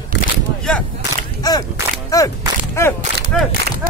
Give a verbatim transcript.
Yeah. Hey, hey, hey, hey, hey.